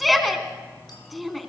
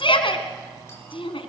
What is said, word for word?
Damn it! Damn it!